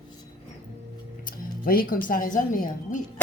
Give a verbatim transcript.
Vous voyez comme ça résonne, mais euh, oui.